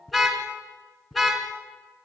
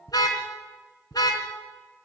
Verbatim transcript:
(no speech)